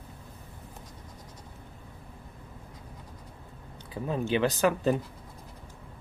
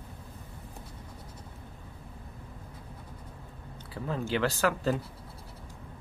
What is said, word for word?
Come on, give us something.